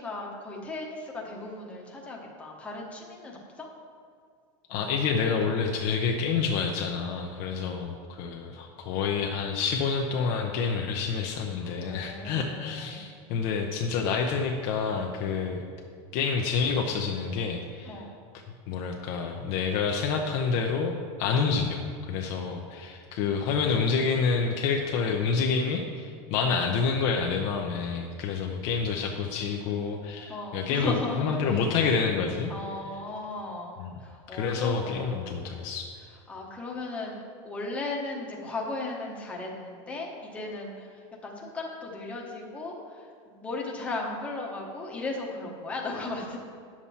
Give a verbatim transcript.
취미가 거의 테니스가 대부분을 차지하겠다. 다른 취미는 없어? 아, 이게 내가 원래 되게 게임 좋아했잖아. 그래서 그 거의 한 십오 년 동안 게임을 열심히 했었는데. 어, 근데 진짜 나이 드니까 그 게임이 재미가 없어지는 게 어, 뭐랄까 내가 생각한 대로 안 움직여. 그래서 그 화면에 움직이는 캐릭터의 움직임이 마음에 안 드는 거야, 내 마음에. 그래서 그 게임도 자꾸 지고 그러니까 게임을 한마디로 어. 못하게 되는 거지. 어, 음. 어, 그래서 그럼, 게임을 또 못하겠어. 아, 그러면은 원래는 이제 과거에는 잘했는데 이제는 약간 손가락도 느려지고 머리도 잘 안 굴러가고 이래서 그런 거야? 너가 봤을 때?